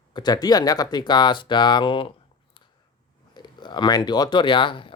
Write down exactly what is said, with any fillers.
kejadian ya ketika sedang main di outdoor ya,